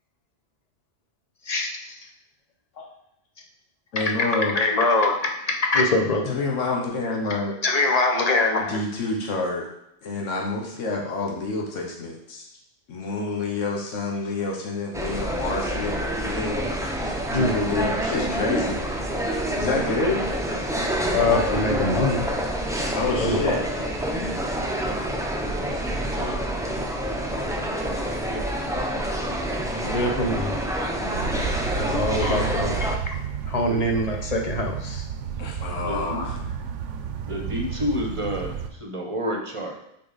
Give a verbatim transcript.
Hey Mo, Hey Mo, what's up, bro? today while I'm looking at my tell me why I'm looking at my D two chart, and I mostly have all Leo placements. Moon Leo, Sun Leo, Ascendant Leo, Mars Leo, Venus Leo. It's crazy. Is that good? Uh, for next month. Oh shit. Still from uh, honing in on that second house. Uh, The D two is the so the aura chart.